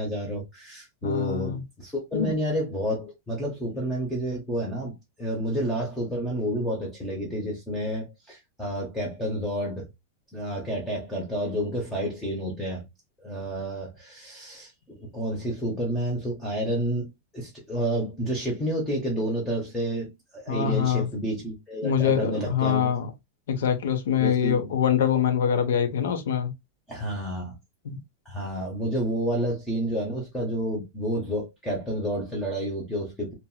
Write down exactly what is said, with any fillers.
जा रहा हूँ। वो हाँ। सुपरमैन यार एक बहुत मतलब सुपरमैन के जो एक वो है ना, अ, मुझे लास्ट सुपरमैन वो भी बहुत अच्छी लगी थी जिसमें कैप्टन जॉर्ड के अटैक करता है और जो उनके फाइट सीन होते हैं। अ, कौन सी सुपरमैन सु आयरन इस्ट- अ, जो शिप नहीं होती है कि दोनों तरफ से हाँ एलियन शिप हाँ बीच में से मुझे अटैक करने लगते हैं वो हाँ एग्जैक्टली उसमें वो ये सीन। वंडर वुमन वगैरह भी आई थी ना उसमें। हाँ हाँ, मुझे वो वाला सीन जो है ना उसका जो वो जो कैप्टन जॉर्ड से लड़ाई होती है उसके